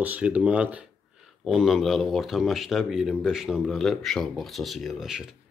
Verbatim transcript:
Xidmət on nömrəli orta məktəb, iyirmi beş nömrəli uşaq bağçası yerləşir.